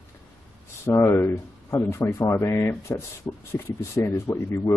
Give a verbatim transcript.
So one hundred twenty-five amps, that's sixty percent is what you'd be working